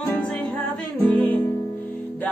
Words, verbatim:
(no speech)